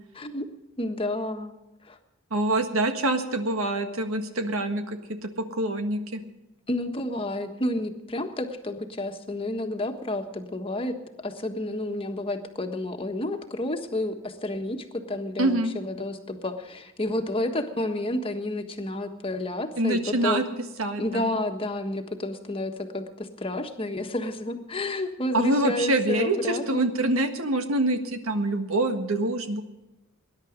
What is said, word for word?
Да. А у вас, да, часто бывает в "Инстаграме" какие-то поклонники? Ну, бывает. Ну, не прям так, чтобы часто, но иногда, правда, бывает. Особенно, ну, у меня бывает такое, думаю: "Ой, ну, открою свою, а, страничку там для Мгм. общего доступа". И вот в этот момент они начинают И появляться, и начинают потом писать, да? да, да, мне потом становится как-то страшно, и я сразу А вы вообще возвращаюсь верите, что в обратно. интернете можно найти там любовь, дружбу?